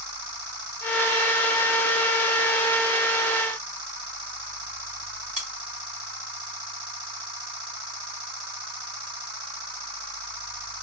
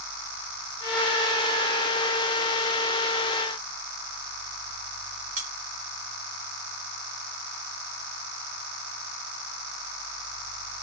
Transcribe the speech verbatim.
(no speech)